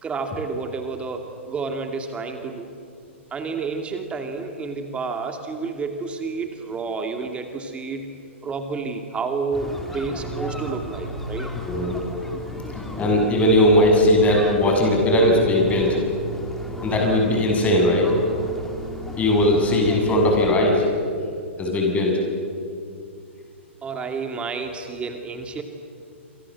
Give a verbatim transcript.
crafted whatever the government is trying to do. And in ancient time, in the past, you will get to see it raw, you will get to see it properly how they supposed to look like, right? And even you might see that watching the pyramids being built, and that will be insane, right? You will see in front of your eyes as being built. Or I might see an ancient